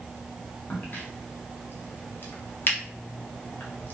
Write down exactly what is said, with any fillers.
(no speech)